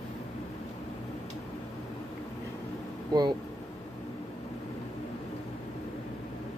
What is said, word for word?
Well,